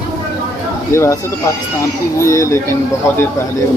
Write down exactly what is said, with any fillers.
ये वैसे तो पाकिस्तान की हैं ये, लेकिन बहुत देर पहले